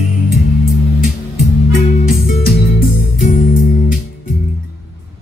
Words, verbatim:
(no speech)